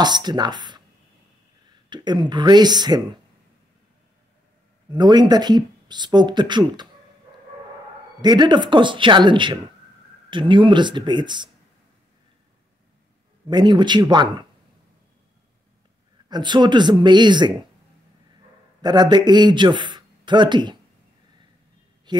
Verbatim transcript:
fast enough to embrace him, knowing that he spoke the truth. They did, of course, challenge him to numerous debates, many which he won. And so it was amazing that at the age of thirty,